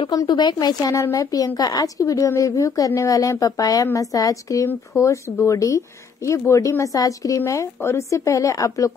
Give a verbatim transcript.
Welcome to back my channel. मैं प्रियंका। आज की वीडियो में रिव्यू करने वाले हैं papaya massage cream force body. ये बॉडी मसाज क्रीम है और उससे पहले आप लोग